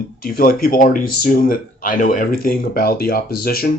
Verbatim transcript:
Do you feel like people already assume that I know everything about the opposition?